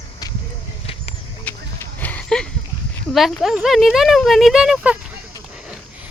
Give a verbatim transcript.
ಬಾ ಬಾ ಬಾ ನಿಧಾನ ಬಾ ನಿಧಾನ ಬಾ